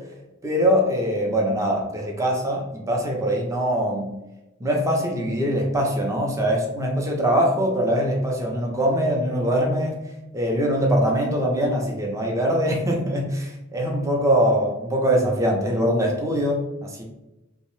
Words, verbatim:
Pero eh, bueno, nada, desde casa, y pasa que por ahí no, no es fácil dividir el espacio, ¿no? O sea, es un espacio de trabajo, pero a la vez el espacio donde uno come, donde uno duerme, eh, vivo en un departamento también, así que no hay verde. Es un poco, un poco desafiante, es el lugar donde estudio, así.